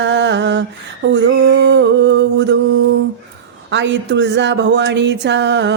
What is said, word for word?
उदो उदो आई तुळजा भवानीचा